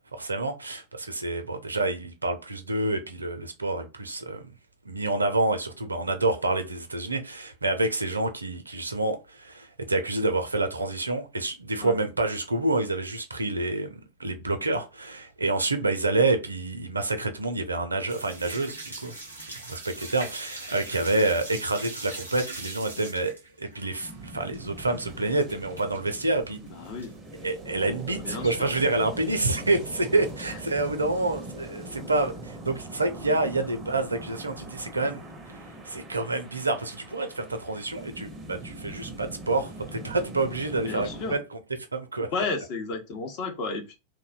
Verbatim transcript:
forcément, parce que c'est bon, déjà ils parlent plus d'eux et puis le, le sport est plus euh, mis en avant et surtout bah, on adore parler des États-Unis, mais avec ces gens qui, qui justement étaient accusés d'avoir fait la transition et des fois même pas jusqu'au bout, hein, ils avaient juste pris les, les bloqueurs et ensuite bah, ils allaient et puis ils massacraient tout le monde. Il y avait un nageur, enfin une nageuse du coup, on respecte les termes, euh, qui avait euh, écrasé toute la compète. Les gens étaient mais, et puis les, enfin, les autres femmes se plaignaient, étaient mais on va dans le vestiaire et puis ah, oui. et, elle a une bite. Moi, je veux dire elle a un pénis. C'est à bout d'un moment, c'est pas. Donc c'est vrai qu'il y a, il y a des bases d'accusation. Tu te dis c'est quand même. C'est quand même bizarre parce que tu pourrais te faire ta transition et tu, bah, tu fais juste pas de sport. T'es pas, t'es pas obligé d'aller en compète contre tes femmes quoi. Ouais, c'est exactement ça quoi. Et puis